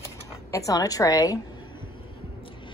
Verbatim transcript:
It's on a tray.